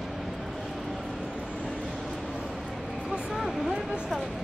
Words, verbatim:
ここさドライブしたら